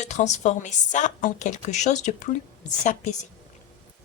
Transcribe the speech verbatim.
transformer ça en quelque chose de plus apaisé.